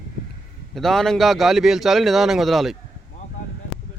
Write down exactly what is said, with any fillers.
నిదానంగా గాలి పీల్చాలి, నిదానంగా వదలాలి.